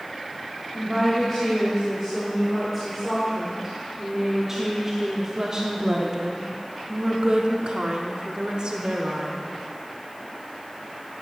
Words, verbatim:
And by your tears, so many hearts were softened, and they were changed into flesh and blood again, and were good and kind for the rest of their lives.